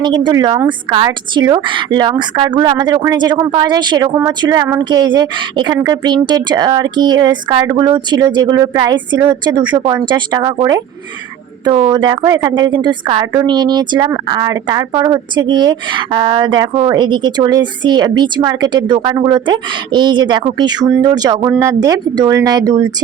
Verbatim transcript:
কিন্তু long skirt ছিল। Long স্কার্টগুলো আমাদের ওখানে যেরকম পাওয়া যায় সেরকমও ছিল, এমনকি এই যে এখানকার প্রিন্টেড আর কি স্কার্টগুলোও ছিল, যেগুলোর প্রাইস ছিল হচ্ছে দুশো পঞ্চাশ টাকা করে। তো দেখো এখান থেকে কিন্তু স্কার্টও নিয়ে নিয়েছিলাম। আর তারপর হচ্ছে গিয়ে দেখো এদিকে চলে এসেছি বিচ মার্কেটের দোকানগুলোতে। এই যে দেখো কি সুন্দর জগন্নাথ দেব দোলনায় দুলছে।